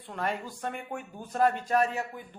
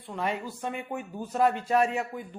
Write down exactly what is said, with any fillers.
सुनाए, उस समय कोई दूसरा विचार या कोई